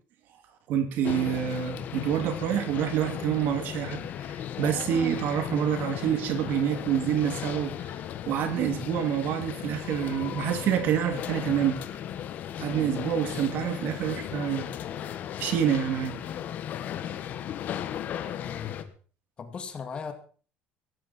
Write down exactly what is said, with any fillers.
كنت كنت برضك رايح ورايح لوحدي تمام، ما اعرفش اي حد، بس اتعرفنا برضك على شله شباب هناك ونزلنا سوا وقعدنا اسبوع مع بعض. في الاخر ما حدش فينا كان يعرف التاني تماما، قعدنا اسبوع واستمتعنا، في الاخر احنا مشينا يعني. طب بص انا معايا